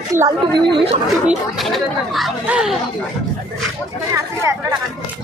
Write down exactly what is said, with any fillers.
লাল টুপি সব টুপি